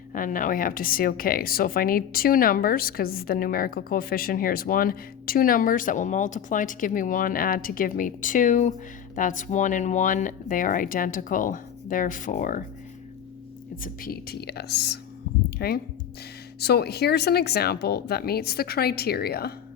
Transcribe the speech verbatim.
And now we have to see, okay, so if I need two numbers, because the numerical coefficient here is one, two numbers that will multiply to give me one, add to give me two, that's one and one, they are identical, therefore it's a P T S, okay? So here's an example that meets the criteria